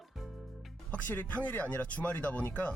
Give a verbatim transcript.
확실히 평일이 아니라 주말이다 보니까